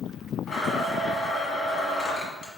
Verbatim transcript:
(no speech)